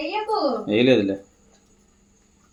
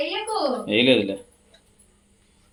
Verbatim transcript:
వేయలేదులే.